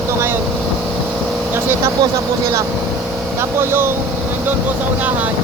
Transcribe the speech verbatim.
ito ngayon. Kasi tapos na po sila. Tapos yung nandun po sa unahan,